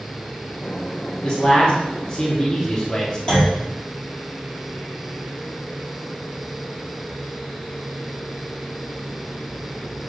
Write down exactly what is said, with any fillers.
This last seems the easiest way to split it.